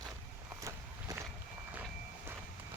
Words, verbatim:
(no speech)